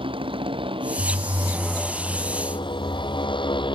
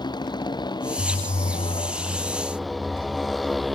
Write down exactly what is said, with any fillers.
(no speech)